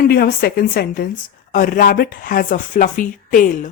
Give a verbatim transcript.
And you have a second sentence. A rabbit has a fluffy tail.